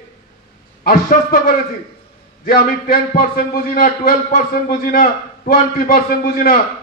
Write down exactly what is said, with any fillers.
আশ্বস্ত করেছি যে আমি টেন পার্সেন্ট বুঝি না, টুয়েলভ পার্সেন্ট বুঝি না, টোয়েন্টি পার্সেন্ট বুঝি না,